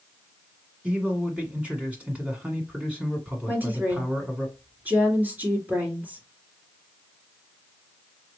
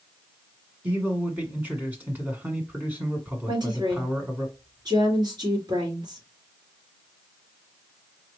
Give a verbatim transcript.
Evil would be introduced into the honey-producing republic by the power of... Rep- German stewed brains.